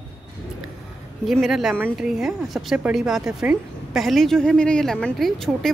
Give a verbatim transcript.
ये मेरा lemon tree है। सबसे बड़ी बात है फ्रेंड, पहले जो है मेरा ये लेमन ट्री छोटे